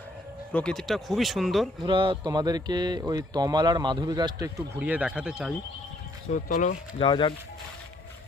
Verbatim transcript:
প্রকৃতিটা খুবই সুন্দর। বন্ধুরা তোমাদেরকে ওই তমাল আর মাধবী গাছটা একটু ঘুরিয়ে দেখাতে চাই। তো চলো যাওয়া যাক।